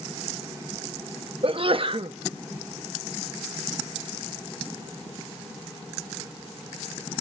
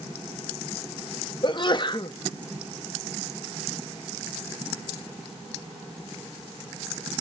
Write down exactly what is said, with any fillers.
(no speech)